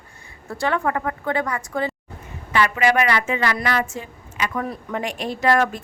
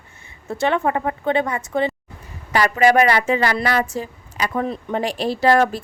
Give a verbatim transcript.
তো চলো ফটাফট করে ভাজ করে, তারপরে আবার রাতের রান্না আছে। এখন মানে এইটা